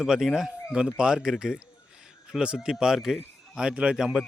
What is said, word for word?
பார்த்திங்கன்னா இங்கே வந்து பார்க் இருக்குது, ஃபுல்லாக சுற்றி பார்க்கு. ஆயிரத்தி தொள்ளாயிரத்தி ஐம்பத்தி